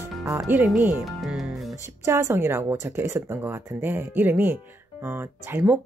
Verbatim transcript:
아, 이름이 음, 십자성이라고 적혀 있었던 것 같은데 이름이 어, 잘못